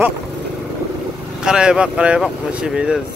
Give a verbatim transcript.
Bak. Karaya bak, karaya bak. Nasip ederiz.